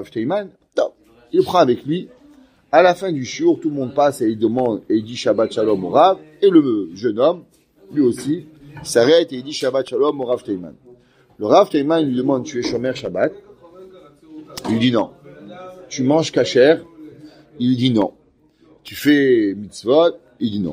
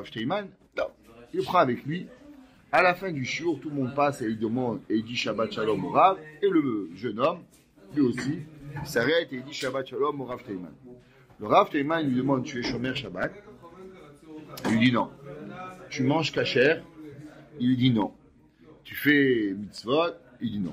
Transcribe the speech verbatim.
Teiman, il prend avec lui. À la fin du shiur, tout le monde passe et il demande et il dit Shabbat Shalom au Rav. Et le jeune homme, lui aussi, s'arrête et il dit Shabbat Shalom au Rav Teiman. Le Rav Teiman lui demande tu es shomer Shabbat? Il lui dit non. Tu manges kasher? Il lui dit non. Tu fais mitzvot? Il dit non.